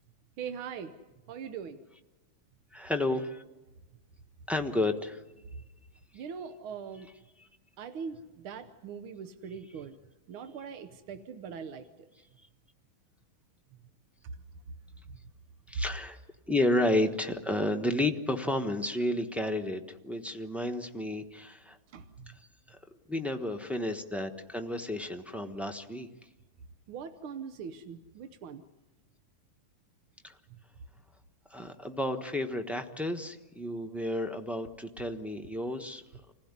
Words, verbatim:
Hey, hi. How you doing? Hello, I'm good. You know, um, I think that movie was pretty good. Not what I expected, but I liked it. Yeah, right. Uh, the lead performance really carried it, which reminds me we never finished that conversation from last week. What conversation? Which one? Uh, about favorite actors, you were about to tell me yours.